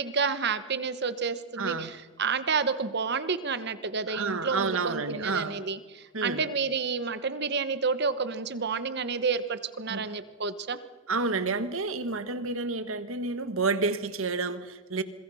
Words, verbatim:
ఇంకా హ్యాపీనెస్ ఒచ్చేస్తుంది. ఆ! అంటే అదొక బాండింగ్ అన్నట్టు గదా! ఆ! ఇంట్లో వండుకొని అవునవునండి. ఆ! తిన్నదనేది. హ్మ్. అంటే మీరు ఈ మటన్ బిర్యానీ తోటి ఒక మంచి బాండింగ్ అనేది హ్మ్. ఏర్పరచుకున్నారని జెప్పుకోవచ్చా? అవునండి. అంటే ఈ మటన్ బిర్యానీ ఏంటంటే నేను బర్త్‌డేస్‌కి చేయడం, లే